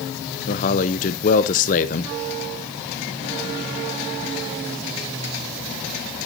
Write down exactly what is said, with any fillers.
Norhala, you did well to slay them.